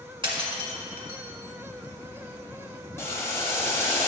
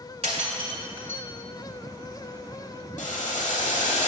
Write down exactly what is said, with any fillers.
(no speech)